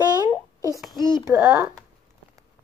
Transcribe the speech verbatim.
den ich liebe.